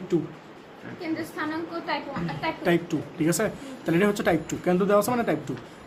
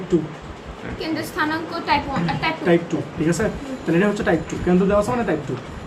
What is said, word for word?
two কেন্দ্রের স্থানাঙ্ক type one type type two ঠিক আছে তাহলে এটা হচ্ছে টাইপ টু কেন্দ্র দেওয়া আছে মানে টাইপ টু